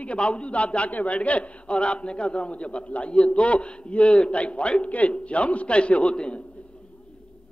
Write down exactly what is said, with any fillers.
के बावजूद आप जाके बैठ गए और आपने कहा जरा मुझे बतलाइए तो ये टाइफाइड के जर्म्स कैसे होते हैं।